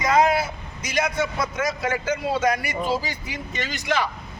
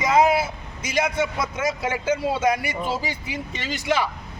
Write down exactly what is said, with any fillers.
त्या दिल्याचं पत्र कलेक्टर महोदयांनी चोवीस तीन तेवीस ला